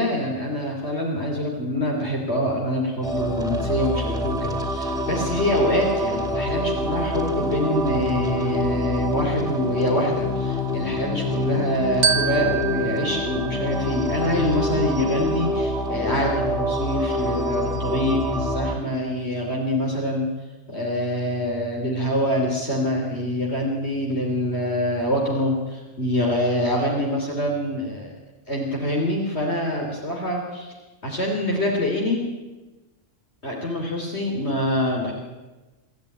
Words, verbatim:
يعني انا فعلا عايز اقول لك ان انا بحب اه اغاني الحب والرومانسيه ومش عارف إيه وكده. بس هي اوقات يعني الحياه مش كلها حب بين آه، واحد وهي واحده. الحياه مش كلها فراق وعشق ومش عارف ايه. انا عايز مثلا يغني آه، عادي رصيف للطريق للزحمه، يغني مثلا آه، للهواء للسماء، يغني لوطنه، يغني مثلا آه، انت فاهمني. فانا بصراحه عشان كده تلاقيني تامر حسني ما لا